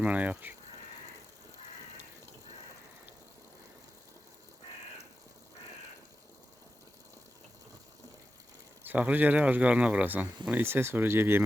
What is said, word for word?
Mənə yaxşı. Saxlı gərək acqarına vurasan. Bunu içsək sonra yeyib yemək.